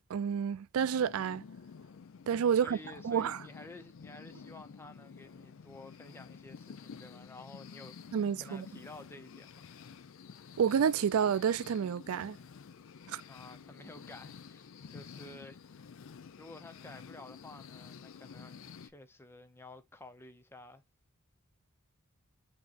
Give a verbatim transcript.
嗯，但是哎，但是我就很难所以，所过。以你还是你还是希望他能给你多分享一些事情，对吧？然后你有那没跟他错，提到这一点吗？我跟他提到了，但是他没有改。啊，他没有改，就是如果他改不了的话呢，那可能确实你要考虑一下